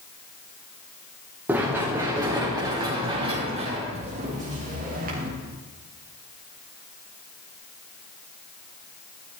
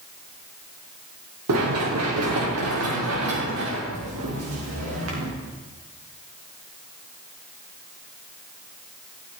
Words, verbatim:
(no speech)